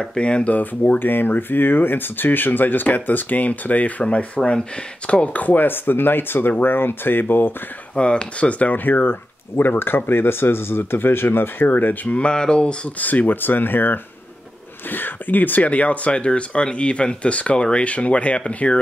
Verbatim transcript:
Band of Wargame Review Institutions. I just got this game today from my friend. It's called Quest, the Knights of the Round Table. Uh, it says down here, whatever company this is, is a division of Heritage Models. Let's see what's in here. You can see on the outside there's uneven discoloration. What happened here